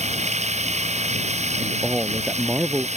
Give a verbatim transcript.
And oh, look at that marble.